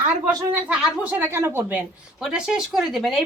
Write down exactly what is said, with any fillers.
আর বসে না আর বসে না কেন পড়বেন, ওটা শেষ করে দেবেন। এই